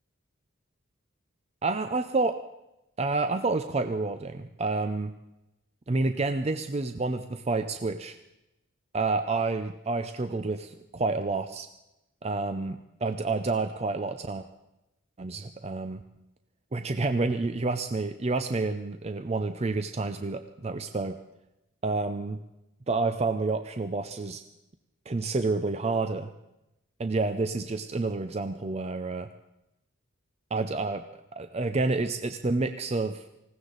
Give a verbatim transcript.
Uh, I thought uh, I thought it was quite rewarding. Um, I mean, again, this was one of the fights which uh, I I struggled with quite a lot. Um, I, I died quite a lot of times. Um, which again, when you, you asked me, you asked me in, in one of the previous times we, that, that we spoke, um, that I found the optional bosses considerably harder. And yeah, this is just another example where uh, I, I again, it's it's the mix of